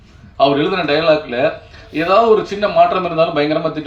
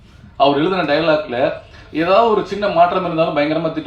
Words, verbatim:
அவர் எழுதின டைலாக்ல ஏதாவது ஒரு சின்ன மாற்றம் இருந்தாலும் பயங்கரமா திட்டு